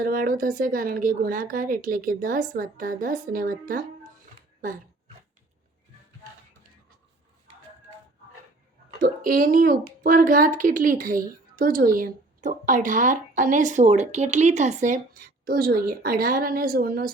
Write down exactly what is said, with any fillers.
સરવાળો થશે કારણ કે ગુણાકાર એટલે કે દસ વત્તા દસ અને વત્તા બાર. તો એની ઉપર ઘાત કેટલી થઈ તો જોઈએ. તો અઢાર અને સોળ કેટલી થશે તો જોઈએ. અઢાર અને સોળનો